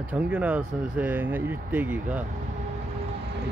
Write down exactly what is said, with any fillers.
정준하 선생의 일대기가